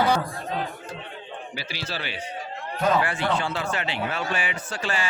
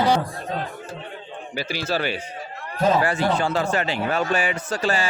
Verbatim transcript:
बेहतरीन सर्विस फैजी, शानदार setting, well played Saqlain.